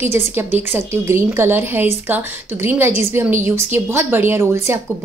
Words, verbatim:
कि जैसे कि आप देख सकते हो ग्रीन कलर है इसका, तो ग्रीन वेजीज भी हमने यूज़ किए, बहुत बढ़िया रोल से आपको